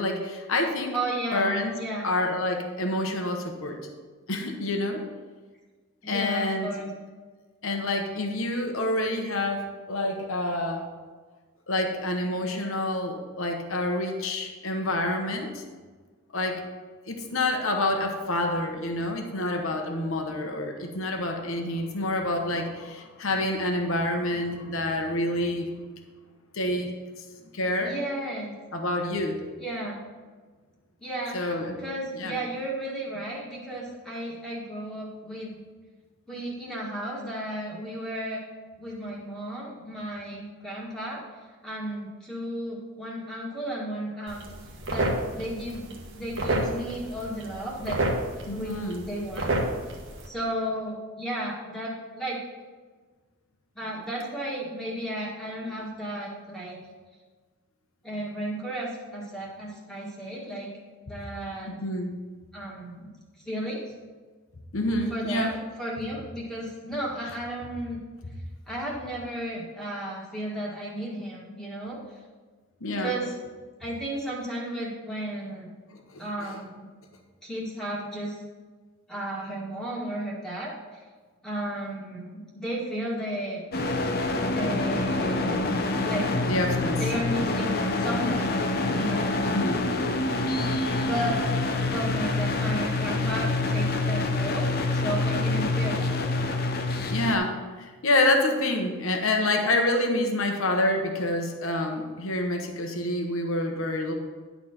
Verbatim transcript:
Like, I think Oh yeah, parents yeah, are like emotional support, you know? yeah. Of And course. and like if you already have like a like an emotional like a rich environment, like it's not about a father, you know, it's not about a mother, or it's not about anything. It's more about like having an environment that really takes care Yes, about you. yeah, yeah. So Cause yeah, yeah, you're really right. Because I I grew up with we in a house that we were with my mom, my grandpa, and two one uncle and one aunt. Like they give they gives me all the love that we they want. So yeah, that like uh that's why maybe I I don't have that like uh, rancor as as I- as I said, like that hmm um feelings hmm for yeah, them for him. Because no, I, I don't I have never uh feel that I need him, you know, yeah, because I think sometimes with when um kids have just uh her mom or her dad, um they feel the the like the they are absence. missing someone, you know. But well, my dad, my grandpa takes that role, so I didn't feel that. Yeah, yeah, that's the thing. And, and like I really miss my father because um, here in Mexico City we were very